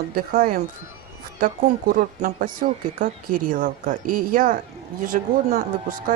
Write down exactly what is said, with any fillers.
Отдыхаем в таком курортном поселке, как Кирилловка. И я ежегодно выпускаю